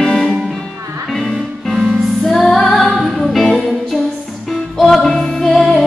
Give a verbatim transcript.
Some people live just for the